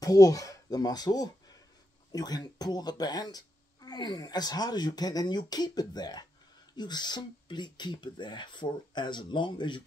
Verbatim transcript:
pull the muscle, you can pull the band as hard as you can, and you keep it there. You simply keep it there for as long as you